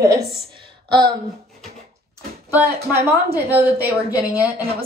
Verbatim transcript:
this. Um, but my mom didn't know that they were getting it, and it was